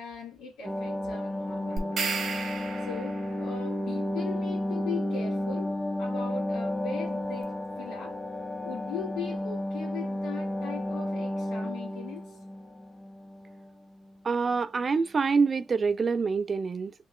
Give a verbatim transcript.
and it affects our environment. So, uh, people need to be careful about uh, where they fill up. Would you be okay with that type of extra maintenance? Uh, I'm fine with the regular maintenance,